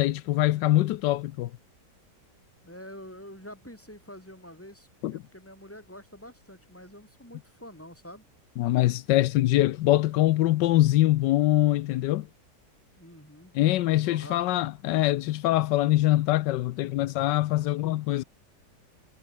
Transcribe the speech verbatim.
Aí, tipo, vai ficar muito top, pô. É, eu, eu já pensei em fazer uma vez, porque minha mulher gosta bastante, mas eu não sou muito fã não, sabe? Ah, mas testa um dia, bota como por um pãozinho bom, entendeu? Uhum. Hein, mas deixa eu te falar, é, deixa eu te falar, falando em jantar, cara, eu vou ter que começar a fazer alguma coisa.